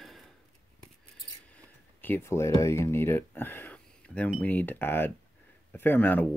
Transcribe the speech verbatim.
Keep for later, you're going to need it. Then we need to add a fair amount of